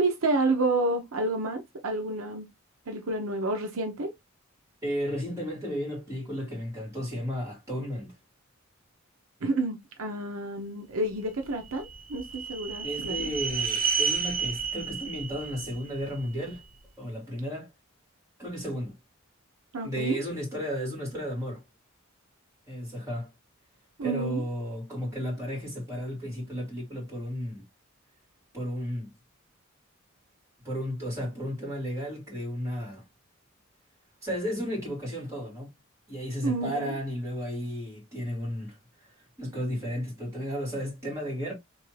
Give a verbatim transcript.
¿Viste algo, algo más? ¿Alguna película nueva o reciente? Eh, recientemente vi una película que me encantó, se llama Atonement. Am, ¿y de qué trata? No estoy segura Es si la vi. de, es una que es- creo que está ambientada en la Segunda Guerra Mundial, o la Primera, creo que segunda. Ah, ok. De, es una historia, es una historia de amor. Es, ajá. Ujú. Pero como que la pareja es separada al principio de la película por un, por un, por un, o sea, por un tema legal de una, o sea, es, es una equivocación todo, ¿no? Y ahí se Mm, ya. separan y luego ahí tienen un, unas cosas diferentes, pero también, o sea, es tema de guerra.